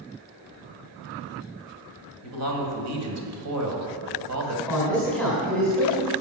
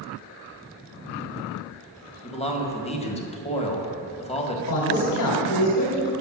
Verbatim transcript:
You belong with the legions of toil, with all that's responsible.